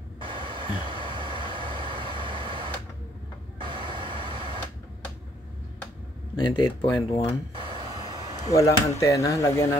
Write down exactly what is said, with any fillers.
ninety-eight point one. Walang antena. Lagyan natin